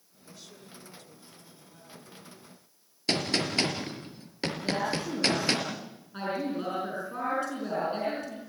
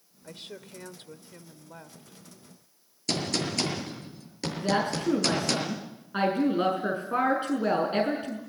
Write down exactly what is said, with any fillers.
I shook hands with him and left. That's true, my son. I do love her far too well ever to